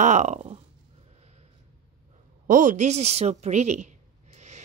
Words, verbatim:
Wow. Oh, this is so pretty.